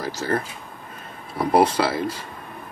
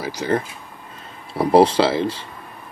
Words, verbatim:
right there on both sides.